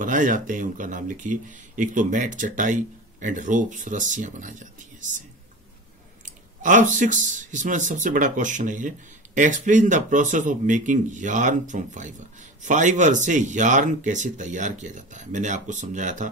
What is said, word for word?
बनाए जाते हैं उनका नाम लिखिए। एक तो मैट, चटाई एंड रोप्स, रस्सियां बनाई जाती हैं इससे। अब सिक्स, इसमें सबसे बड़ा क्वेश्चन है ये, explain the process of making yarn from fibre. Fibre से यार्न कैसे तैयार किया जाता है। मैंने आपको समझाया था